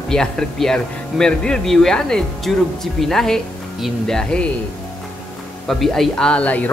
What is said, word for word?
Biar biar merdir di W A ne curug Cipinahe indah he. Pabi ay alay